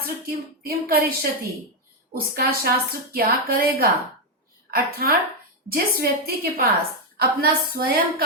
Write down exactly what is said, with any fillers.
किम किम करिष्यति, उसका शास्त्र क्या करेगा। अर्थात जिस व्यक्ति के पास अपना स्वयं का